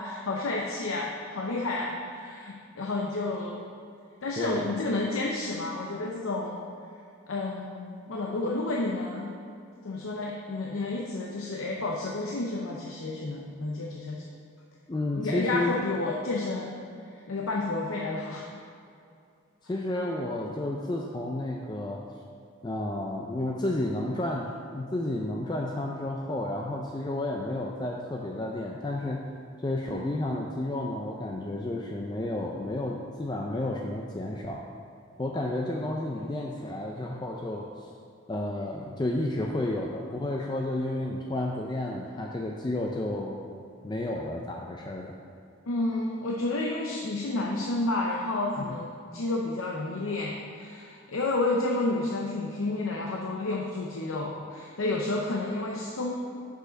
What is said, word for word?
好帅气啊，好厉害啊，然后你就，但是我你这个能坚持吗？我觉得这种，嗯，忘了，如果如果你能怎么说呢？你能你能一直就是哎保持这个兴趣的话，其实也许能能坚持下去，嗯，应该应该会其实比我健身那个半途而废来的好。其实我就自从那个，呃，因为自己能转自己能转枪之后，然后其实我也没有再特别的练，但是这手臂上的肌肉呢，我感觉就是没有没有基本上没有什么减少。我感觉这个东西你练起来了之后就，呃，就一直会有的，不会说就因为你突然不练了，它这个肌肉就没有了，咋回事儿的？嗯，我觉得因为是你是男生吧，然后可能肌肉比较容易练，因为我有见过女生挺拼命的，然后都练不出肌肉，但有时候可能因为松